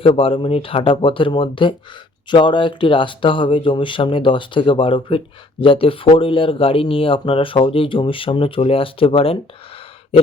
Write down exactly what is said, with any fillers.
থেকে বারো মিনিট হাঁটা পথের মধ্যে চওড়া একটি রাস্তা হবে জমির সামনে দশ থেকে বারো ফিট, যাতে ফোর হুইলার গাড়ি নিয়ে আপনারা সহজেই জমির সামনে চলে আসতে পারেন।